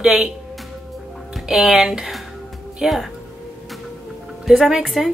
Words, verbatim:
update. And yeah, does that make sense?